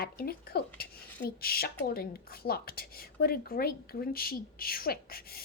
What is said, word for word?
in a coat, and he chuckled and clucked. What a great grinchy trick!